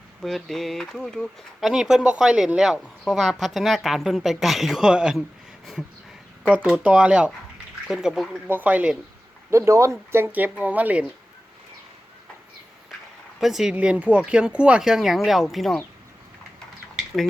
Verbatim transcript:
เบิร์ดเดย์ทูยูอันนี้เพิ่นบ่ค่อยเล่นแล้วเพราะว่าพัฒนาการเพิ่นไปไกลกว่าอันก็ตัวต่อแล้วเพิ่นก็บ่บ่ค่อยเล่นโดนๆจังเก็บมาเล่นเพิ่นสิเล่นพวกเครื่องครัวเครื่องหยังแล้วพี่น้อง